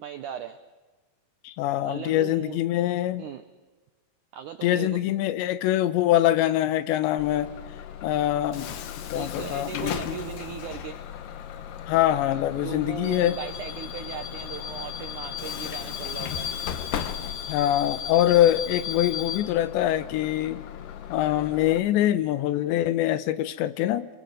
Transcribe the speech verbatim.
मजेदार है। हाँ, मतलब डियर वो जिंदगी में। हम्म अगर तुम डियर देखो जिंदगी में एक वो वाला गाना है, क्या नाम है, आ, कौन एक सा तो था। है देखो लव यू जिंदगी करके, हाँ हाँ, लव यू तो वो जिंदगी है। बाईसाइकिल पे जाते हैं दोनों और फिर मार्केट ये गाना चल रहा होता है। हाँ, और एक वही वो भी तो रहता है कि आ, मेरे मोहल्ले में ऐसे कुछ करके ना।